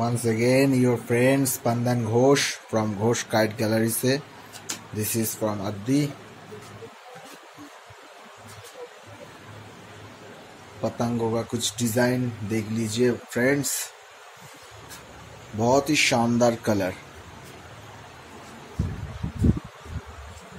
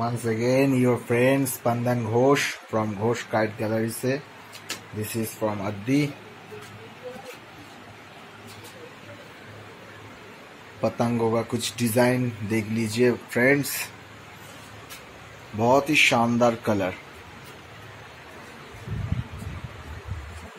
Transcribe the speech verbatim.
Once again, your friend Spandan Ghosh from Ghosh Kite Gallery se. This is from Addi. पतंगों का कुछ design देख लीजिए friends, बहुत ही शानदार कलर।